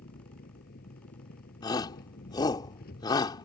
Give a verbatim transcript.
Ah, oh, ah.